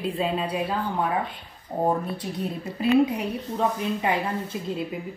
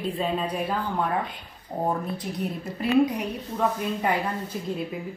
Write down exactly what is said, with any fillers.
Design आ जाएगा हमारा। और नीचे घेरे पे प्रिंट है, ये पूरा प्रिंट आएगा नीचे घेरे पे भी।